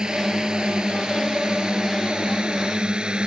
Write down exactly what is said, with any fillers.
(no speech)